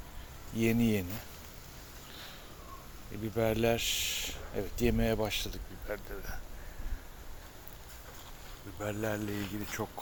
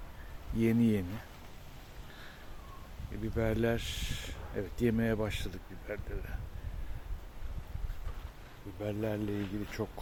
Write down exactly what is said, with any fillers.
Yeni yeni. E, biberler, evet yemeye başladık biberleri. Biberlerle ilgili çok